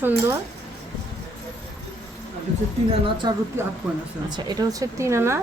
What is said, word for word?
সুন্দর। আচ্ছা এটা হচ্ছে তিন আনা